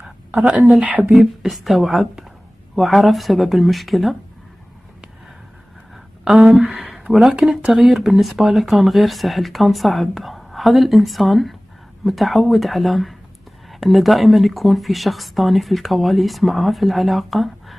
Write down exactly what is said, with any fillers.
أرى أن الحبيب استوعب وعرف سبب المشكلة، أم ولكن التغيير بالنسبة له كان غير سهل، كان صعب. هذا الإنسان متعود على أنه دائما يكون في شخص ثاني في الكواليس معاه في العلاقة،